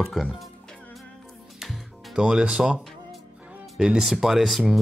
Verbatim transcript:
Bacana. Então olha só, ele se parece muito